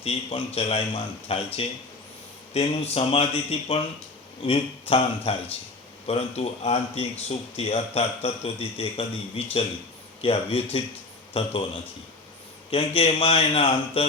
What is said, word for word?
થી પણ ચલાયમાન થાય છે, તેનું સમાધિથી પણ વ્યુત્થાન થાય છે, પરંતુ આંતરિક સુખથી અર્થાત તત્વથી તે કદી વિચલિત કે વ્યથિત થતો નથી, કેમ કે એમાં એના અંતર